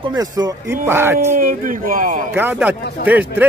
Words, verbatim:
Começou empate. Tudo igual. Cada três, três